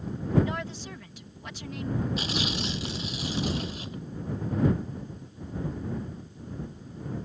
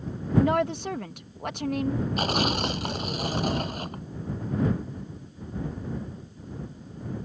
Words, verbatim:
Nor the servant. What's her name?